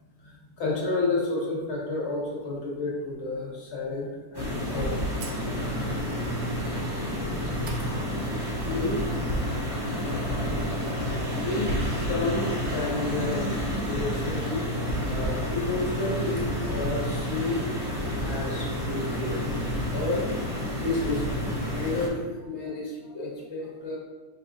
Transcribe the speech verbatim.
Cultural and the social factor also contribute to the silent and economy. In some and uh, university, uh, emotionally uh, seen as weakness, or this is either may expect